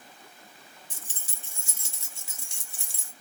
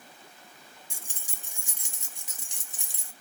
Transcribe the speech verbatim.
(no speech)